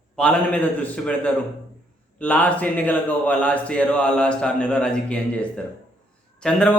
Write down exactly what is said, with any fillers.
పాలన మీద దృష్టి పెడతారు. లాస్ట్ ఎన్నికలకు లాస్ట్ ఇయర్ ఆ లాస్ట్ ఆరు నెలలు రాజకీయం చేస్తారు. చంద్రబాబు